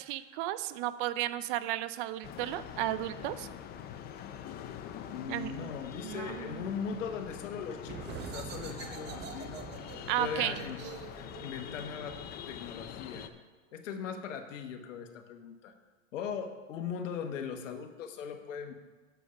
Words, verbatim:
chicos no podrían usarla los adultos, adultos. No, dice en un mundo donde solo los chicos, o sea, solo el género masculino, ah, okay. inventar nueva tecnología. Esto es más para ti, yo creo, esta pregunta. O un mundo donde los adultos solo pueden